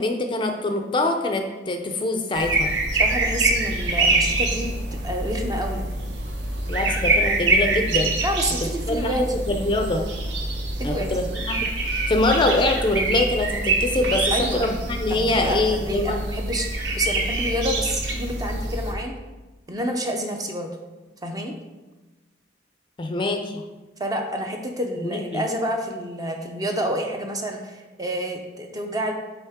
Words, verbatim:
بنت كانت تنطها كانت تفوز ساعتها. بصراحه بحس ان الانشطه دي بتبقى رخمه قوي. بالعكس ده كانت جميله جدا. لا بس بتفضل معايا في الرياضه. في مره وقعت ورجلي كانت هتتكسر بس شكر ربنا ان هي ايه. انا ما بحبش، بس انا بحب الرياضه بس في ليميت عندي كده معين ان انا مش هاذي نفسي برضه. فاهماني؟ فهماكي. فلا انا حته الاذى بقى في في الرياضه او اي حاجه مثلا توجعك